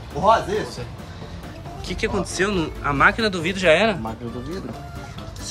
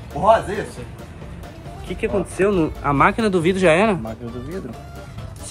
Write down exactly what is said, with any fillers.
O rosa, isso? O que que aconteceu? No... A máquina do vidro já era? A máquina do vidro.